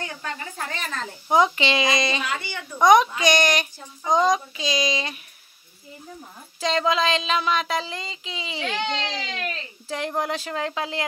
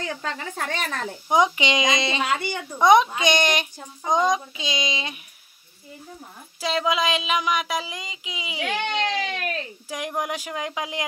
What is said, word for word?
చెప్పగానే సరే అనాలి. Okay okay okay. జై బోలో ఎల్లమ్మ తల్లికి, జై బోలో శివైపల్లి.